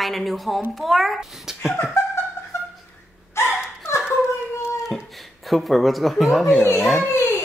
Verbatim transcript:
find a new home for. Oh my god. Cooper, what's going Ruby, on here, man? Eddie.